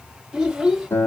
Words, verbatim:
Easy.